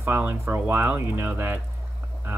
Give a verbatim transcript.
following for a while, you know that